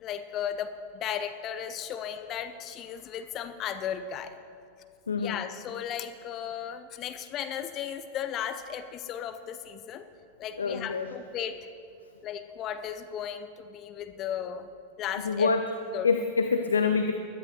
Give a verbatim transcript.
Like uh, the director is showing that she is with some other guy. Yeah, Mm-hmm. so like uh, next Wednesday is the last episode of the season. Like we have to Okay. wait, like what is going to be with the last What episode. if if it's gonna be